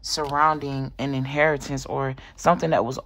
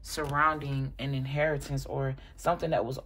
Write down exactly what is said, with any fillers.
surrounding an inheritance or something that was